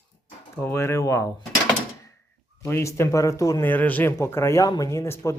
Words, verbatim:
повиривав. Тобто температурний режим по краям мені не сподобався.